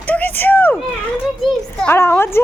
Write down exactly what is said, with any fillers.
কিছু আর আমার